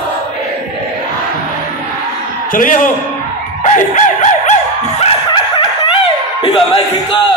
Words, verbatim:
चलो ये हो। Viva México!